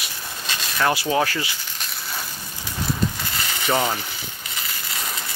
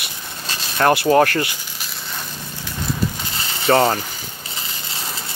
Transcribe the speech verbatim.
house washes, gone.